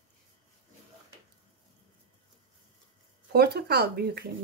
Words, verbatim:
Portakal büyüklüğünde